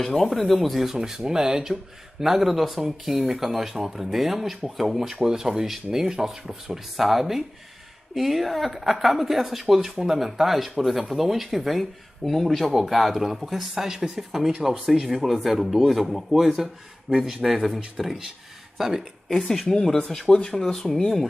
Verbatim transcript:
Nós não aprendemos isso no ensino médio. Na graduação em Química nós não aprendemos, porque algumas coisas talvez nem os nossos professores sabem. E acaba que essas coisas fundamentais, por exemplo, de onde que vem o número de Avogadro, né? Porque sai especificamente lá o seis vírgula zero dois, alguma coisa, vezes dez a vinte e três. Sabe? Esses números, essas coisas que nós assumimos